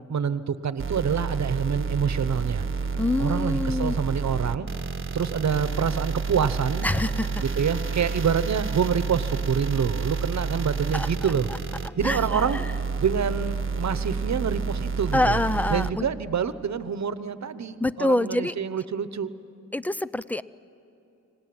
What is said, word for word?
menentukan itu adalah ada elemen emosionalnya. Orang lagi kesel Mmm. sama nih orang, terus ada perasaan kepuasan gitu ya, kayak ibaratnya gue nge-repost, syukurin lu, lu kena kan batunya gitu loh. Jadi orang-orang dengan masifnya nge-repost itu gitu, Heeh dan heeh, juga meng dibalut dengan humornya tadi, orang Betul, jadi Indonesia yang lucu-lucu. itu seperti